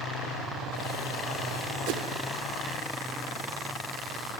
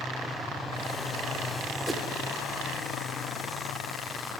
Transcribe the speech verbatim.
(no speech)